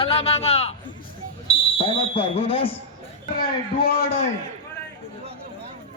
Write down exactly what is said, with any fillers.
Time up for Venus. Do or die.